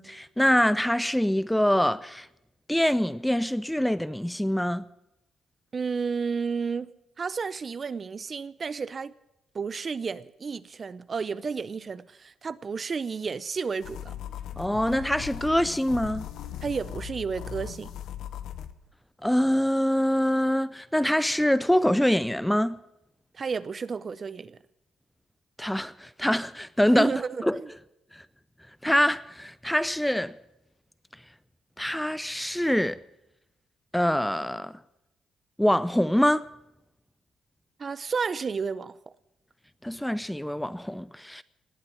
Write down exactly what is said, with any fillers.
那他是一个电影电视剧类的明星吗？嗯，他算是一位明星，但是他不是演艺圈的，呃，也不在演艺圈的，他不是以演戏为主的。哦，那他是歌星吗？他也不是一位歌星。呃，那他是脱口秀演员吗？他也不是脱口秀演员。他他等等，他他是他是呃网红吗？他算是一位网红。他算是一位网红。